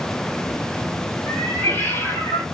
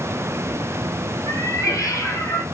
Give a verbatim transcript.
(no speech)